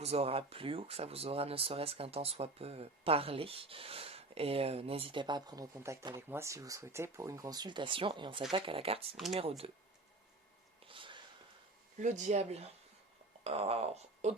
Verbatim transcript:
vous aura plu ou que ça vous aura ne serait-ce qu'un temps soit peu parlé. Et euh, n'hésitez pas à prendre contact avec moi si vous souhaitez pour une consultation. Et on s'attaque à la carte numéro deux. Le diable. Alors,